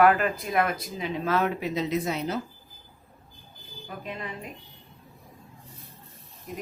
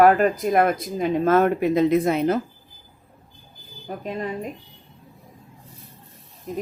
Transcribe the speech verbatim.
Border వచ్చి ఇలా వచ్చిందండి మామిడి పిందెల డిజైను. ఓకేనా అండి.